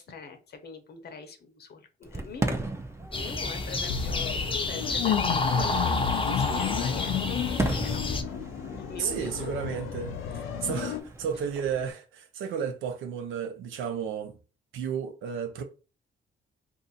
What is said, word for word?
Trenezze, quindi punterei su, su alcune del mio menu, per esempio sì, sicuramente. Sto, sto per dire, sai qual è il Pokémon, diciamo, più eh, pro-